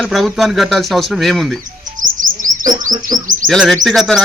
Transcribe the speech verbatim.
ప్రభుత్వానికి కట్టాల్సిన అవసరం ఏముంది? ఇలా వ్యక్తిగత